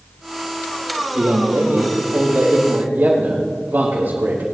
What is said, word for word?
Di Amore oltre pensiert, wanke es great.